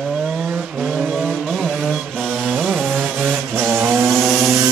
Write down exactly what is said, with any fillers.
(no speech)